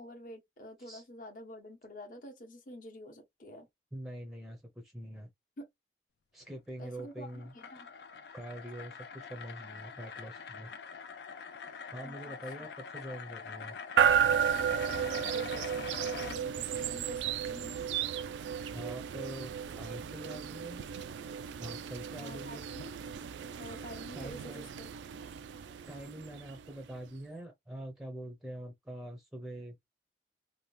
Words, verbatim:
Overweight अ, थोड़ा-सा ज़्यादा burden पड़ जाता है तो इस वजह से इंजरी हो सकती है। नहीं, नहीं ऐसा कुछ नहीं है। स्किपिंग, ऐसा तो रोपिंग, नहीं है ना? कार्डियो सब कुछ करना चाहिए फैट लॉस के लिए। आप मुझे बताइए आप कब से जॉइन कर रहे हैं? आप आज से जा रही हैं? आप कल से आ जाइए। टाइमिंग टाइमिंग मैंने आपको बता दी है। अ, क्या बोलते हैं आपका सुबह